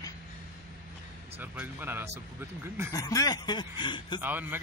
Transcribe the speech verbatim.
ሰርፕራይዝ እንኳን አላሰብኩበትም ግን አሁን